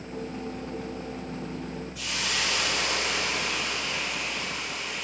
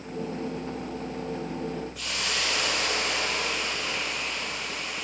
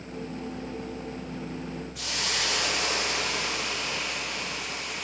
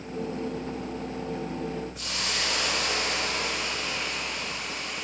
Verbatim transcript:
(no speech)